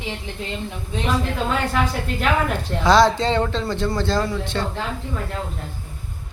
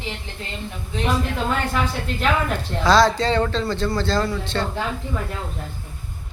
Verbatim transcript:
એટલે જો એમ નમ ગઈ છે તો મારે સાસેથી જવાના છે. હા અત્યારે હોટલમાં જમવા જવાનું જ છે. ગામથી માં જાવું છે.